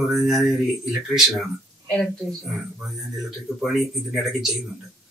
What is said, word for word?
ഞാനൊരു ഇലക്ട്രീഷ്യനാണ്. അപ്പൊ ഞാൻ ഇലക്ട്രിക് പണി ഇതിന്റെ ഇടയ്ക്ക് ചെയ്യുന്നുണ്ട്.